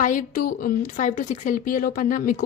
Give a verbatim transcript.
five to five to six LPA లోపల మీకు